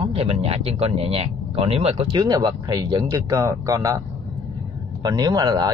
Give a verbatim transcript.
thì mình nhả chân con nhẹ nhàng. Còn nếu mà có chướng ngại vật thì dẫn cho con đó. Còn nếu mà lỡ